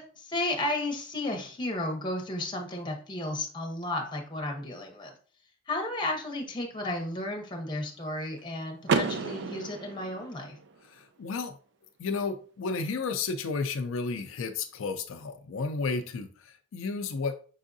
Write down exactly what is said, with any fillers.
Say I see a hero go through something that feels a lot like what I'm dealing with. How do I actually take what I learned from their story and potentially use it in my own life? Well, you know, when a hero situation really hits close to home, one way to use what